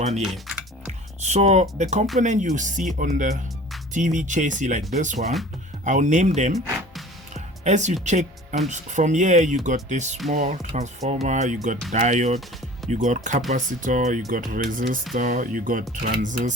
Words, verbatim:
one here. So the component you see on the T V chassis like this one, I'll name them. As you check, and from here you got this small transformer, you got diode, you got capacitor, you got resistor, you got transistor.